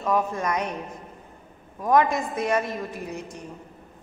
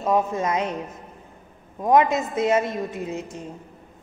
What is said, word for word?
of life. What is their utility?